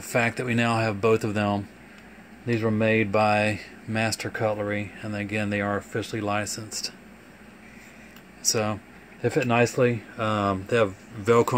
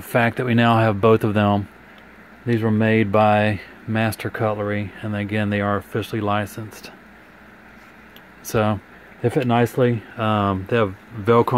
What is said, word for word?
The fact that we now have both of them. These were made by Master Cutlery, and again, they are officially licensed. So they fit nicely. Um, they have Velcro